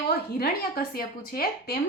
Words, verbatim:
તેઓ હિરણ્યકશ્યપુ છે તેમ